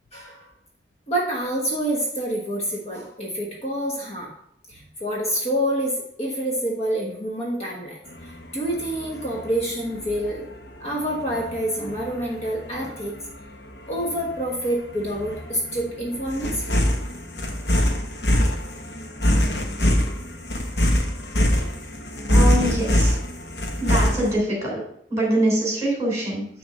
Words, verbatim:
But also is the reversible if it causes harm. Forest role is irreversible in human timelines. Do you think cooperation will ever prioritize environmental ethics over profit without strict informants? Uh, yes, that's a difficult but the necessary question.